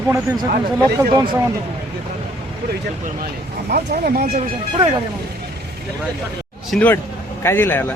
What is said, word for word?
पौने तीन सौ तीन सौ लोकल दोन सौ माल चांगला मालचा विषय पुढे गाडी सिंदवड काय दिला याला